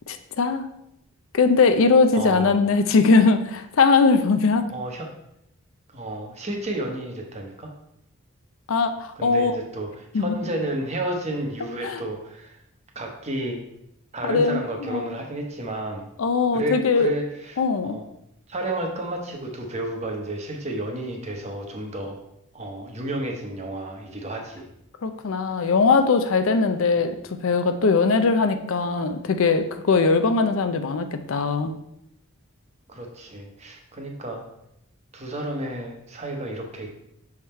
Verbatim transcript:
진짜? 근데 이루어지지 어, 않았네, 지금 상황을 보면. 어, 현, 어, 실제 연인이 됐다니까? 아, 근데 이제 어, 또 음, 현재는 헤어진 이후에 또 각기 다른 다른, 사람과 결혼을 어, 하긴 했지만 어, 그래 되게, 그래 어, 어, 촬영을 끝마치고 두 배우가 이제 실제 연인이 돼서 좀 더 어, 유명해진 영화이기도 하지. 그렇구나. 영화도 잘 됐는데 두 배우가 또 연애를 하니까 되게 그거에 열광하는 사람들이 많았겠다. 그렇지. 그러니까 두 사람의 사이가 이렇게